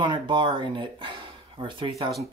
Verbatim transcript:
two hundred bar in it, or three thousand